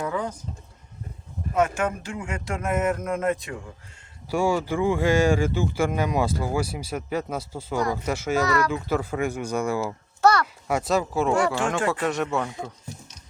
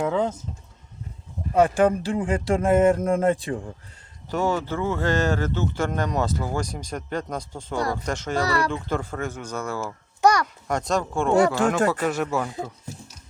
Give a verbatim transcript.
Раз. А там друге, то, мабуть, на цього. То друге редукторне масло вісімдесят п'ять на сто сорок. Пап, те, що я в редуктор фрезу заливав. Пап. А це в коробку. А ну покажи банку.